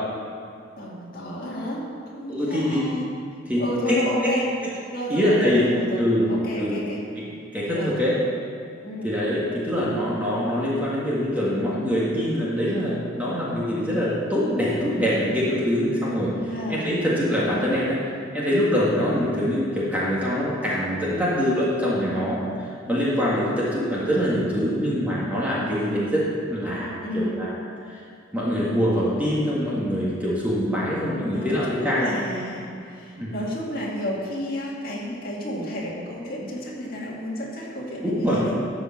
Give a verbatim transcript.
Tò tò á hả? Ừ, thì thì thì Ừ, thôi, cái ô cái kê, cái thôi ý thôi là để tại từ từ, ừ, ô kê, ô kê, ừ, ô kê. cái cái khất thực ấy, thì Ừm. đấy, thì tức là nó nó nó liên quan đến việc, như kiểu là, mọi người tin là đấy là nó là một cái gì rất là tốt đẹp tốt đẹp này kia các thứ. Xong rồi em À. thấy thật sự là bản thân em nhá, em thấy lúc đầu nó là một thứ như, kiểu, càng về sau nó càng dẫn dắt dư luận, xong rồi nó nó liên quan đến thật sự là rất là nhiều thứ, nhưng mà nó là cái gì đấy rất là, kiểu Ừm. là, mọi người ùa vào tin, xong mọi người, kiểu, sùng bái, xong mọi người thế Nói nọ thế chung chai. là Ừm. nói chung là nhiều khi á, cái cái chủ thể của câu chuyện chưa chắc người ta đã muốn dẫn dắt câu chuyện đấy Đúng như rồi. thế.